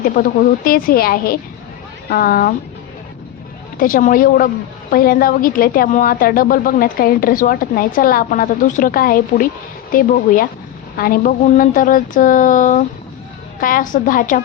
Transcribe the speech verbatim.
ते पदक होतं तेच हे आहे. त्याच्यामुळे एवढं पहिल्यांदा बघितलं आहे, त्यामुळं आता डबल बघण्यात काही इंटरेस्ट वाटत नाही. चला आपण आता दुसरं काय आहे पुढे ते बघूया आणि बघून नंतरच काय असतं दहाच्या